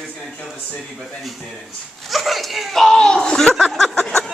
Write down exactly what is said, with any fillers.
He was gonna kill the city, but then he didn't.